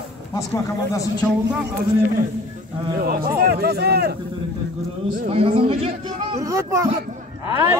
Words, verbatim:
Moskva komandasi çavunda Adilemi. Hazır hazır. Kayazan'a gitti. Irgıt bakın.